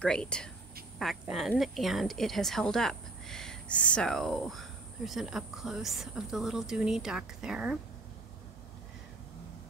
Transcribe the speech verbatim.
great back then, and it has held up. So there's an up close of the little Dooney duck there.